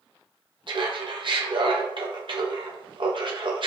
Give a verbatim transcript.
Can I actually, I ain't gonna kill you. I'm just gonna